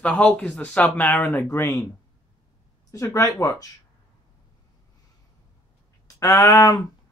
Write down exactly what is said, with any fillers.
The Hulk is the Submariner green. It's a great watch. Um,